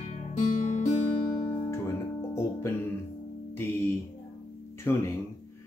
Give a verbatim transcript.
to an open D tuning,